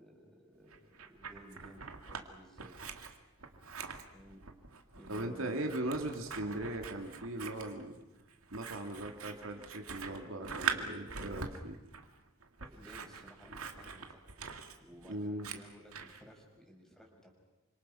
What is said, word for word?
طب انت ايه بمناسبة اسكندرية كان في اللي هو المطعم اللي هو بتاع فرايد تشيكن اللي هو بقى ايه رأيك فيه؟ وبعدين بقول لك الفراخ يعني الفراخ بتاعت